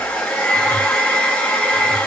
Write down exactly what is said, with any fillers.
(no speech)